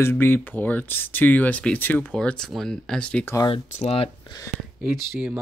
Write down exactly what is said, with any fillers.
U S B ports, two U S B two ports, one S D card slot, H D M I.